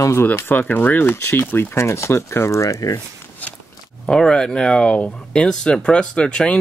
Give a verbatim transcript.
Comes with a fucking really cheaply printed slip cover right here. Alright, now instant presto chain